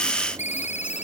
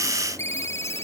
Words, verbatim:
(no speech)